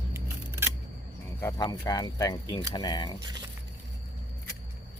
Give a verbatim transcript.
ก็ทำการแต่งกิ่งแขนง